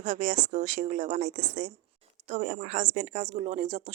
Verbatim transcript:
এভাবে আজকেও সেগুলো বানাইতেছে। তবে আমার হাজব্যান্ড কাজগুলো অনেক যত্ন